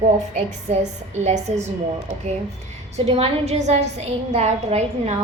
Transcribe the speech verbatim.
of excess, less is more. Okay, so demand angels are saying that right now